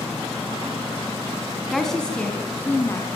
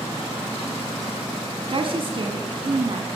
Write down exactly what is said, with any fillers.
Darcy scared, Hina.